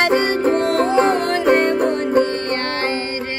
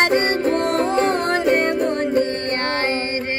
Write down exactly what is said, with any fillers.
रे।